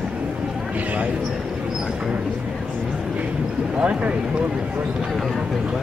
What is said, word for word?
Right. I can't. I can't.